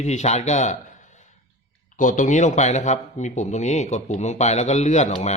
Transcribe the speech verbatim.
วิธีชาร์จก็กดตรงนี้ลงไปนะครับมีปุ่มตรงนี้กดปุ่มลงไปแล้วก็เลื่อนออกมา